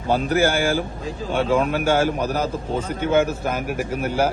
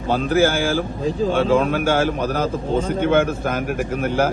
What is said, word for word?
മന്ത്രി ആയാലും ഗവൺമെന്റ് ആയാലും അതിനകത്ത് പോസിറ്റീവായിട്ട് സ്റ്റാൻഡ് എടുക്കുന്നില്ല